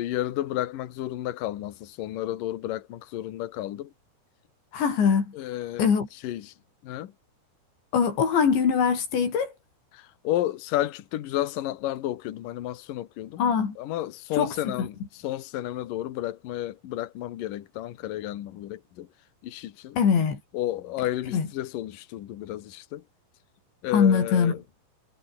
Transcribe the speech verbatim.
Yarıda bırakmak zorunda kaldım aslında. Sonlara doğru bırakmak zorunda kaldım. Hı hı. Ee, E, şey, he? O o hangi üniversiteydi? O Selçuk'ta güzel sanatlarda okuyordum, animasyon okuyordum. Aa, Ama son çok süper. senem, son seneme doğru bırakmaya bırakmam gerekti. Ankara'ya gelmem gerekti iş için. Evet, O ayrı bir evet, stres oluşturdu biraz işte. Ee, anladım.